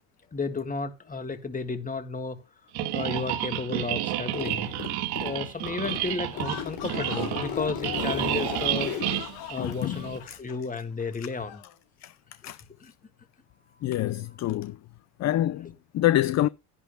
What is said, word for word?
they do not uh, like they did not know uh, you are capable of struggling. Uh, some even feel like un- uncomfortable because it challenges the uh, version of you and they rely on. Yes, true. And the discomfort